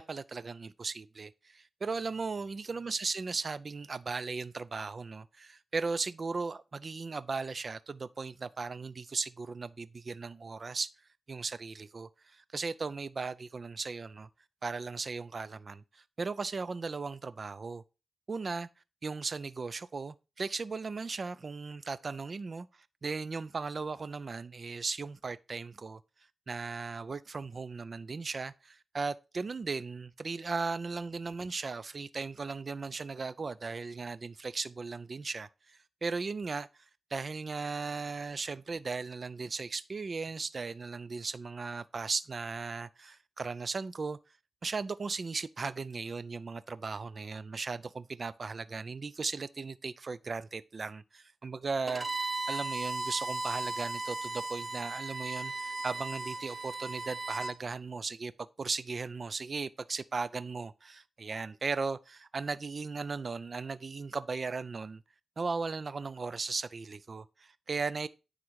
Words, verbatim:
pala talagang imposible. Pero alam mo, hindi ko naman sa sinasabing abala yung trabaho 'no, pero siguro magiging abala siya to the point na parang hindi ko siguro nabibigyan ng oras yung sarili ko. Kasi ito maibahagi ko lang sa'yo 'no, para lang sa iyong kaalaman. Meron kasi akong dalawang trabaho. Una, yung sa negosyo ko, flexible naman siya kung tatanungin mo. Then yung pangalawa ko naman is yung part-time ko na work from home naman din siya. At gano'n din, free ah, ano lang din naman siya, free time ko lang din naman siya nagagawa dahil nga din flexible lang din siya. Pero yun nga, dahil nga siyempre dahil na lang din sa experience, dahil na lang din sa mga past na karanasan ko, masyado kong sinisipagan ngayon yung mga trabaho na yun. Masyado kong pinapahalagahan. Hindi ko sila tinitake for granted lang. Kumbaga, alam mo yun, gusto kong pahalagahan ito to the point na, alam mo yun, habang nandito yung oportunidad, pahalagahan mo. Sige, pagpursigihan mo. Sige, pagsipagan mo. Ayan. Pero, ang nagiging ano nun, ang nagiging kabayaran nun, nawawalan ako ng oras sa sarili ko. Kaya na